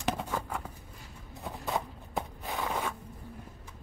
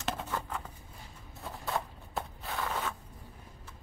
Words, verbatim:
(no speech)